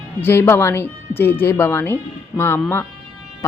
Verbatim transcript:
జై భవానీ, జై జై భవానీ. మా అమ్మ